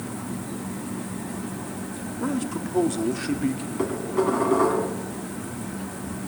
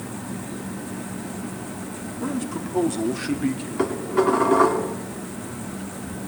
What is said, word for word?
Those proposals should be